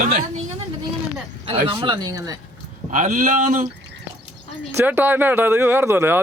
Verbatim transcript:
അല്ലാന്ന് ചേട്ടാ എന്നാ ഇത് വേറെ